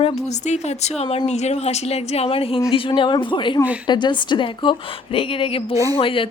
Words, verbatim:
তোমরা বুঝতেই পারছো আমার নিজেরও হাসি লাগছে। আমার হিন্দি শুনে আমার বরের মুখটা জাস্ট দেখো, রেগে রেগে বোম হয়ে যাচ্ছে।